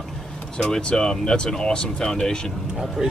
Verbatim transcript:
So it's um, that's an awesome foundation. I appreciate